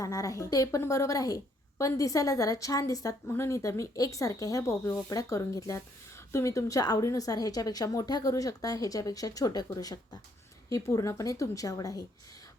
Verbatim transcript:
जाणार आहे. ते पण बरोबर आहे, पण दिसायला जरा छान दिसतात म्हणून इथं मी एकसारख्या ह्या बॉबी पोपड्या करून घेतल्यात. तुम्ही तुमच्या आवडीनुसार ह्याच्यापेक्षा मोठ्या करू शकता, ह्याच्यापेक्षा छोट्या करू शकता. ही पूर्णपणे तुमची आवड आहे.